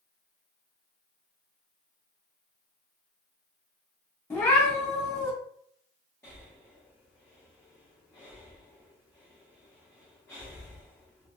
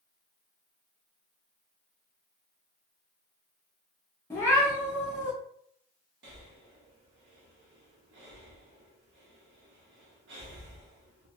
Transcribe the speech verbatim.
(no speech)